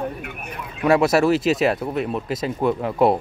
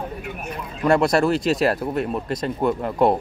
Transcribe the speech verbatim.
Hôm nay bonsai thú y chia sẻ cho quý vị một cây xanh cổ